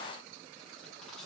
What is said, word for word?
(no speech)